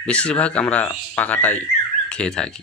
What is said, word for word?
বেশিরভাগ আমরা পাকাটাই খেয়ে থাকি।